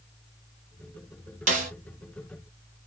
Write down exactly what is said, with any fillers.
(no speech)